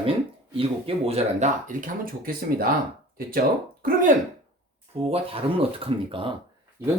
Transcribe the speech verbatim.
그러면 일곱 개 모자란다. 이렇게 하면 좋겠습니다. 됐죠? 그러면 부호가 다르면 어떡합니까? 이건